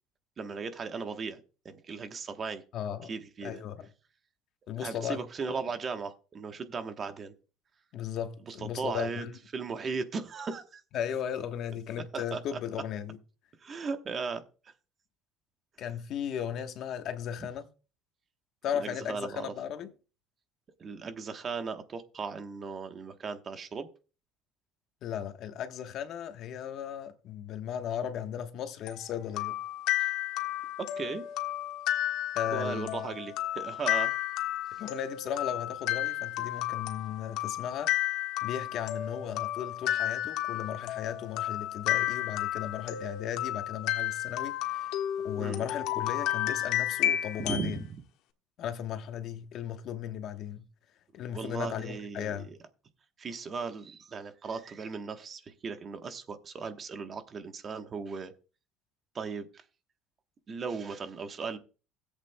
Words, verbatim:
لما لقيت حالي انا بضيع يعني كلها قصة معي اه كثير كثيرة. ايوه، هاي البوصلة بتصيبك بقى. بسنة رابعة جامعة انه شو بدي اعمل بعدين. بالظبط البوصلة البوصلة ضاعت ضاعت. في المحيط. ايوه، ايه الاغنية دي كانت توب الاغنية دي. يا كان في اغنية اسمها الاجزخانة. تعرف يعني ايه الأجزخانة الاجزخانة بعرف. بالعربي؟ الأجزخانة أتوقع إنه المكان تاع الشرب. لا لا، الاجزخانة هي بالمعنى العربي عندنا في مصر هي الصيدلية. أوكي. وهل وين راح ال- أقلي؟ آه. الاغنية دي بصراحة لو هتاخد رأيي فانت دي ممكن تسمعها. بيحكي عن ان هو فضل طول حياته كل مراحل حياته، مراحل الابتدائي وبعد كده مراحل الاعدادي وبعد كده مراحل الثانوي أمم. ومراحل الكلية، كان بيسأل نفسه طب وبعدين انا في المرحلة دي ايه المطلوب مني بعدين، ايه اللي المفروض ان انا والله اتعلمه في الحياة. في سؤال يعني قرأته بعلم النفس بيحكي لك إنه أسوأ سؤال بيسأله العقل الإنسان هو طيب لو مثلا، أو سؤال